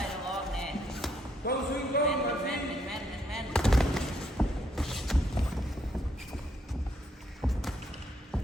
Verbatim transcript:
ออกแน่แม่นแม่นแม่นแม่น